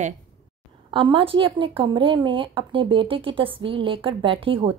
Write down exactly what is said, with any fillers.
अम्मा जी अपने कमरे में अपने बेटे की तस्वीर लेकर बैठी होती